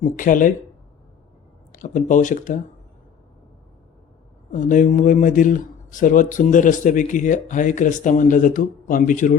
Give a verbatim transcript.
मुख्यालय आपण पाहू शकता. नवी मुंबईमधील सर्वात सुंदर रस्त्यापैकी हे हा एक रस्ता मानला जातो, पाम बीच रोड.